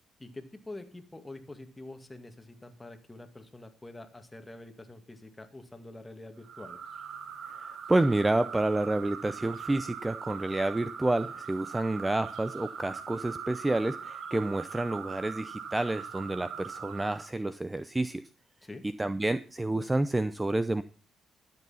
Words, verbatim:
¿Y qué tipo de equipo o dispositivos se necesitan para que una persona pueda hacer rehabilitación física usando la realidad virtual? Pues mira, para la rehabilitación física con realidad virtual se usan gafas o cascos especiales que muestran lugares digitales donde la persona hace los ejercicios. Sí. Y también se usan sensores de